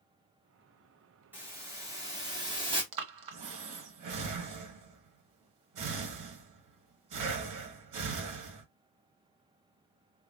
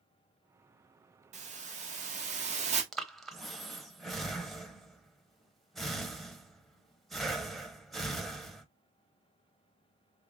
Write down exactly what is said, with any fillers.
(no speech)